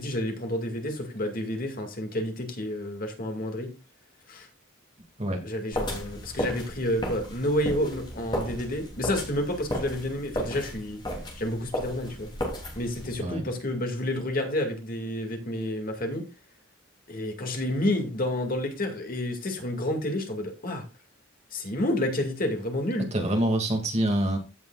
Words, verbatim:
dit j'allais les prendre en D V D, sauf que bah, D V D, c'est une qualité qui est euh, vachement amoindrie. Ouais. J'avais genre, euh, parce que j'avais pris euh, quoi, No Way Home en D V D, mais ça c'était même pas parce que je l'avais bien aimé. Enfin, déjà, je suis, j'aime beaucoup Spider-Man, tu vois. Mais c'était surtout ouais. parce que bah, je voulais le regarder avec, des, avec mes, ma famille. Et quand je l'ai mis dans, dans le lecteur, et c'était sur une grande télé, j'étais en mode waouh, c'est immonde, la qualité elle est vraiment nulle. T'as vraiment ressenti un.